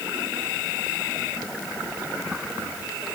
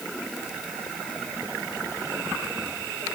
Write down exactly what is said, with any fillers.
(no speech)